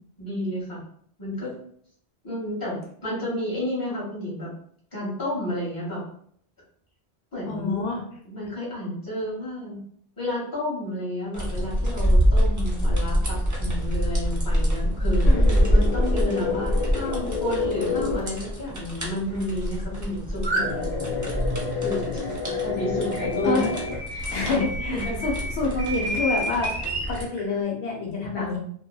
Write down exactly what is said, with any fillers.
ดีเลยค่ะมันก็อืมแต่มันจะมีไอ้นี่ไหมคะคุณหญิงแบบการต้มอะไรเงี้ยแบบเหมือนอ๋อมันเคยอ่านเจอว่าเวลาต้มอะไรเงี้ยแบบเวลาที่เราต้มมะระกับหมูหรืออะไรลงไปเงี้ยคืออืมอืมมันต้องมีแบบว่าห้ามคนหรือห้ามอะไรสักอย่างมันมันมีไหมคะคุณหญิงสูตรไหนคือพอดีสูตรของตัวเองเออสูตรสูตรของหญิงคือแบบว่าปกติเลยเนี่ยหญิงจะทำแบบค่ะนี้